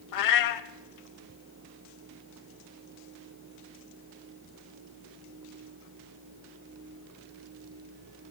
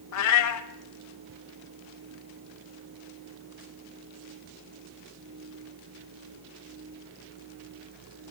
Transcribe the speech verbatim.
(no speech)